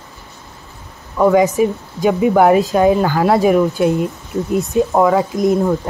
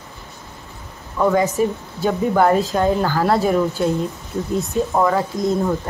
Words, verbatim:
और वैसे जब भी बारिश आए नहाना ज़रूर चाहिए, क्योंकि इससे ऑरा क्लीन होता है।